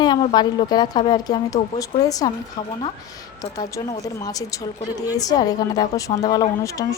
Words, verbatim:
আমার বাড়ির লোকেরা খাবে আর কি, আমি তো উপোস করেছি, আমি খাবো না, তো তার জন্য ওদের মাছের ঝোল করে দিয়েছি। আর এখানে দেখো সন্ধ্যাবেলা অনুষ্ঠান